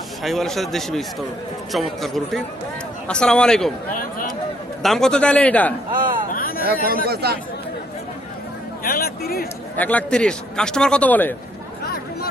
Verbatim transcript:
শাহিওয়ালের সাথে দেশি মিক্স তো চমৎকার গরুটি। আসসালামু আলাইকুম, দাম কত চাইলেন এটা? এক লাখ তিরিশ। কাস্টমার কত বলে?